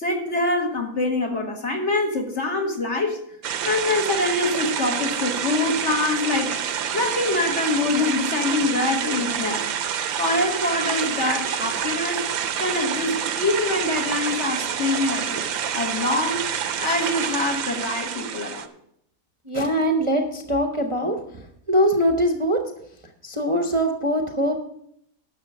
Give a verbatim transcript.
sit there complaining about assignments, exams, lives, and then suddenly switch topics to food, plants, like nothing matters more than deciding where to eat next. Forest water is that happiness can exist even when deadlines are screaming at you, as long as you have the right people around. Yeah, and let's talk about those notice boards, source of both hope